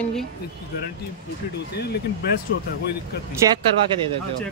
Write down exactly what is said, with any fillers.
Guarantee fitted होते हैं, लेकिन बेस्ट होता है, कोई दिक्कत नहीं। चेक करवा के दे देते हो?